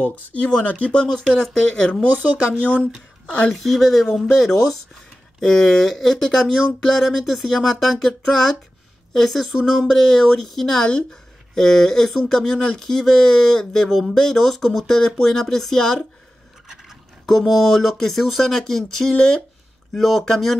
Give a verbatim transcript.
Y bueno, aquí podemos ver este hermoso camión aljibe de bomberos. Eh, este camión claramente se llama Tanker Truck. Ese es su nombre original. Eh, es un camión aljibe de bomberos, como ustedes pueden apreciar. Como los que se usan aquí en Chile, los camiones